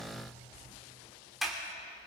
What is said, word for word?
(no speech)